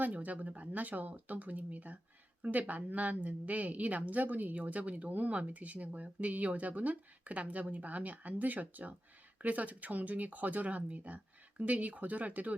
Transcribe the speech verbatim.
여자분을 만나셨던 분입니다. 근데 만났는데 이 남자분이 이 여자분이 너무 마음에 드시는 거예요. 근데 이 여자분은 그 남자분이 마음에 안 드셨죠. 그래서 정중히 거절을 합니다. 근데 이 거절할 때도